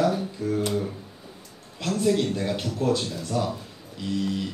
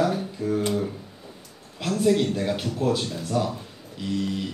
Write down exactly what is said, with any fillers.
그 황색인대가 두꺼워지면서 이